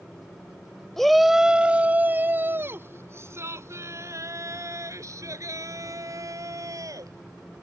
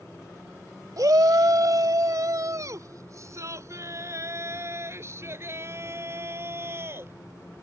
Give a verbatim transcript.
Woo! Selfish sugar!